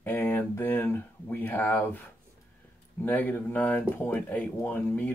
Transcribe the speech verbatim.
and then we have negative nine point eight one meters.